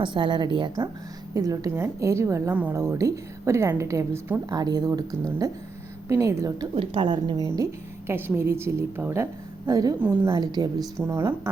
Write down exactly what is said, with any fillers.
മസാല റെഡിയാക്കാം. ഇതിലോട്ട് ഞാൻ എരിവെള്ള മുളക് പൊടി ഒരു രണ്ട് ടേബിൾ സ്പൂൺ ആഡ് ചെയ്ത് കൊടുക്കുന്നുണ്ട്. പിന്നെ ഇതിലോട്ട് ഒരു കളറിന് വേണ്ടി കാശ്മീരി ചില്ലി പൗഡർ ഒരു മൂന്ന് നാല് ടേബിൾ സ്പൂണോളം